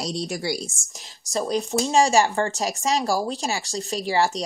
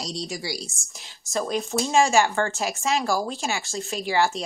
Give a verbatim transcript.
eighty degrees. So if we know that vertex angle, we can actually figure out the